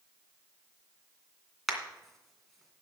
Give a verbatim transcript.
(no speech)